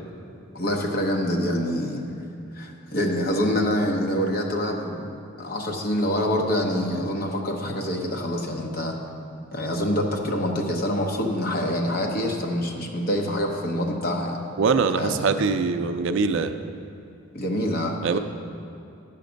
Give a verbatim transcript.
والله فكرة جامدة دي يعني يعني أظن أنا يعني لو رجعت بقى عشر سنين لورا برضه يعني أظن أفكر في حاجة زي كده. خلاص يعني أنت يعني أظن ده التفكير المنطقي. أصل أنا مبسوط إن حياتي يعني حياتي قشطة، مش مش متضايق في حاجة في الماضي بتاعها يعني. وانا انا حاسس حياتي جميله يعني. جميلة. أيوة.